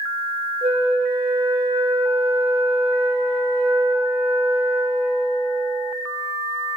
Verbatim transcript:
(no speech)